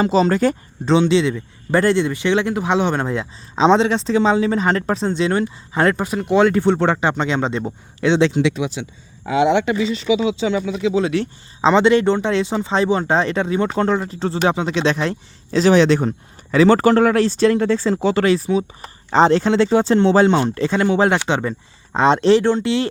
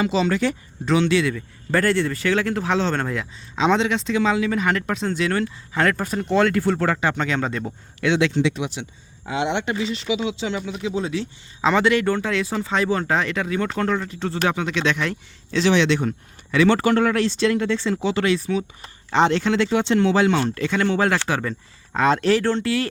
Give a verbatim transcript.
দাম কম রেখে ড্রোন দিয়ে দেবে, ব্যাটারি দিয়ে দেবে, সেগুলো কিন্তু ভালো হবে না ভাইয়া। আমাদের কাছ থেকে মাল নেবেন hundred percent genuine, hundred percent কোয়ালিটিফুল প্রোডাক্টটা আপনাকে আমরা দেবো। এই যে দেখেন, দেখতে পাচ্ছেন। আর আরেকটা বিশেষ কথা হচ্ছে, আমি আপনাদেরকে বলে দিই, আমাদের এই ড্রোনটার এস ওয়ান ফাইভ ওয়ানটা এটার রিমোট কন্ট্রোলারটা একটু যদি আপনাদেরকে দেখাই, এই যে ভাইয়া দেখুন রিমোট কন্ট্রোলারটা স্টিয়ারিংটা দেখছেন কতটা স্মুথ। আর এখানে দেখতে পাচ্ছেন মোবাইল মাউন্ট, এখানে মোবাইল রাখতে পারবেন। আর এই ড্রোনটি